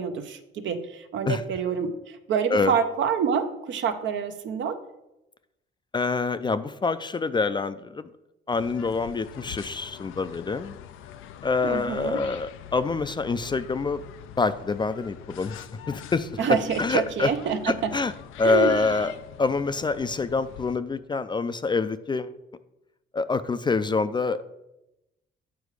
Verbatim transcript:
gibi örnek veriyorum. Böyle bir Evet. fark var mı kuşaklar arasında? Eee, ya, bu farkı şöyle değerlendiririm. Annem babam yetmiş yaşında benim. Hı hı. Eee, ama mesela Instagram'ı belki de benden iyi kullanıyorlardır. Çok iyi. Eee, ama mesela Instagram kullanabilirken ama mesela evdeki, eee, akıllı televizyonda